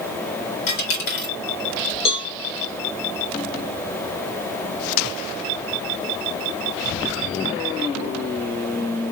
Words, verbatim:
(no speech)